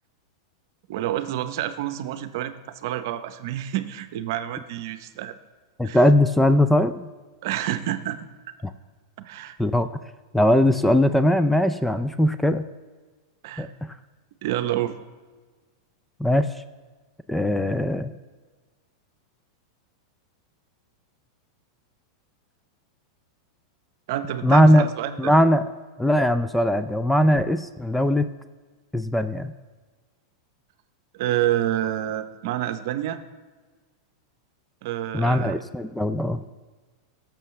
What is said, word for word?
ولو قلت سبعتاشر ألف ونص ماتش التوالي كنت هحسبها لك غلط عشان ايه المعلومات دي مش سهلة. انت قد السؤال ده طيب؟ لو لو قد السؤال ده تمام ماشي، ما عنديش مشكلة. يلا قول. ماشي. آه... انت بت- معنى بتسأل سؤال ده. معنى لا يا عم، سؤال عادي. ومعنى اسم دولة اسبانيا. آه... معنى اسبانيا. معنى آه... اسم الدولة اه